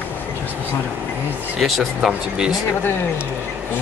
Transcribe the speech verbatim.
Сейчас посмотрю. Я сейчас дам тебе, если...